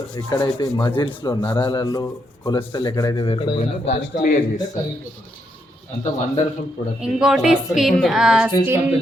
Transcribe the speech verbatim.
ఎక్కడైతే మజిల్స్లో నరాలలో కొలెస్ట్రాల్ ఎక్కడైతే వేరుకుపోయిందో దాన్ని క్లియర్ చేస్తుంది. అంత వండర్ఫుల్ ప్రొడక్ట్. ఇంకోటి స్కిన్ స్కిన్